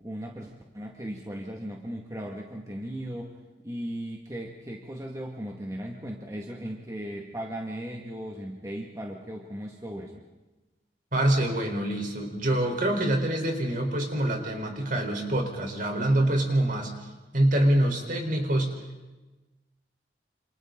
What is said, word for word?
una persona que visualiza, sino como un creador de contenido, y qué, qué cosas debo como tener en cuenta, eso en que pagan ellos, en PayPal o qué, o cómo es todo eso. Parce, bueno, listo. Yo creo que ya tenés definido pues como la temática de los podcasts, ya hablando pues como más en términos técnicos.